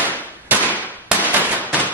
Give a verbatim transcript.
(no speech)